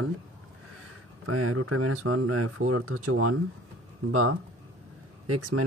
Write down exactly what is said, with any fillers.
root five minus one four অর্থ হচ্ছে one বা এক্স মাইনাস